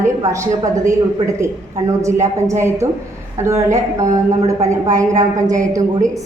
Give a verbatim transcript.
വാർഷിക പദ്ധതിയിൽ ഉൾപ്പെടുത്തി കണ്ണൂർ ജില്ലാ പഞ്ചായത്തും അതുപോലെ നമ്മുടെ പായം ഗ്രാമപഞ്ചായത്തും കൂടി